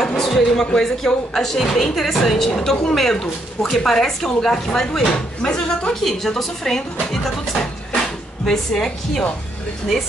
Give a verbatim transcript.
Me sugeriu uma coisa que eu achei bem interessante. Eu tô com medo, porque parece que é um lugar que vai doer. Mas eu já tô aqui, já tô sofrendo e tá tudo certo. Vai ser aqui, ó. Nesse